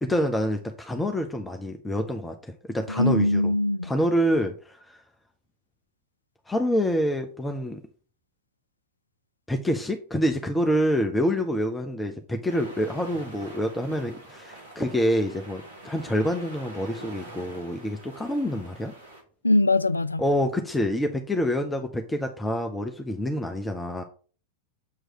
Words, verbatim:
일단은 나는 일단 단어를 좀 많이 외웠던 것 같아. 일단 단어 위주로. 음, 단어를 하루에 뭐 한 백 개씩? 근데 이제 그거를 외우려고 외우고 하는데 이제 백 개를 하루 뭐 외웠다 하면은 그게 이제 뭐 한 절반 정도만 머릿속에 있고 이게 또 까먹는단 말이야? 음, 맞아, 맞아. 어, 그치. 이게 백 개를 외운다고 백 개가 다 머릿속에 있는 건 아니잖아.